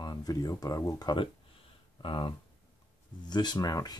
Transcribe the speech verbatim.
on video, but I will cut it. Uh, this mount